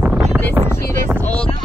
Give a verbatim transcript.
this cutest old